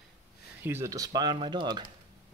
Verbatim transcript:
Use it to spy on my dog.